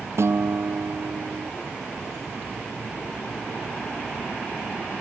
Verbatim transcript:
(no speech)